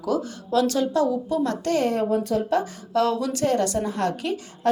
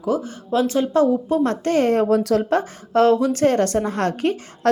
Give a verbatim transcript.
ಒಂದು ಸ್ವಲ್ಪ ಉಪ್ಪು ಮತ್ತು ಒಂದು ಸ್ವಲ್ಪ ಹುಣಸೆ ರಸನ ಹಾಕಿ